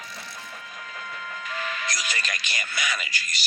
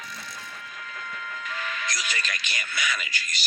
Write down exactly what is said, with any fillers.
You think I can't manage, he said.